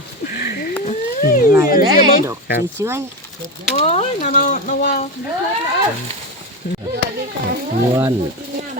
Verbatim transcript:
อะไรดอกเฉยๆโอ้ยนาวๆนาวๆอ้วน